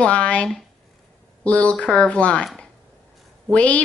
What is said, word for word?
line, little curved line. Wave